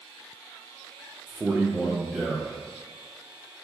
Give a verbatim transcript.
forty-one down.